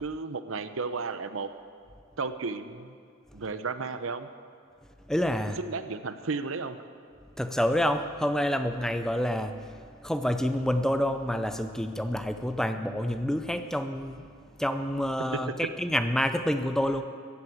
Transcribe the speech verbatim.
Cứ một ngày trôi qua lại một câu chuyện về drama phải không? Ý là xứng đáng dựng thành phim đấy không? Thật sự đấy không? Hôm nay là một ngày gọi là không phải chỉ một mình tôi đâu, mà là sự kiện trọng đại của toàn bộ những đứa khác trong trong uh, cái cái ngành marketing của tôi luôn.